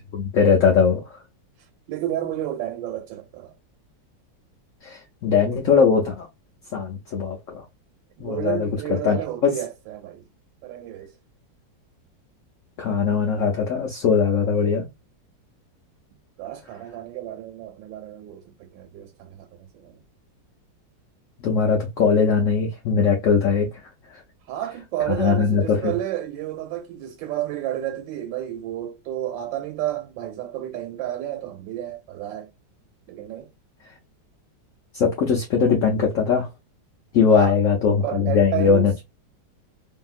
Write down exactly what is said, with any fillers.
उड़ते रहता था वो। लेकिन यार मुझे वो डैनी ज्यादा अच्छा लगता था। डैनी थोड़ा वो था, शांत स्वभाव का, वो बोलने ज्यादा कुछ करता बोलने नहीं, होते बस गैस है भाई। पर एनीवेज। खाना वाना खाता था, सो जाता था बढ़िया। काश खाना खाने के बारे में मैं अपने बारे में बोल सकता कि मैं बस खाना खाता नहीं सर। तुम्हारा तो कॉलेज आना ही मिरेकल था एक। हाँ कि कॉलेज आने खाना से ना तो जस्ट फिर। पहले ये होता था कि जिसके पास मेरी गाड़ी रहती थी भाई वो तो आता नहीं था। भाई साहब कभी टाइम पे आ जाए तो हम भी जाए मजा आए। लेकिन नहीं। सब कुछ उस पर तो डिपेंड करता था कि वो हाँ आएगा तो हम पर कॉलेज एट जाएंगे और ना। टाइम्स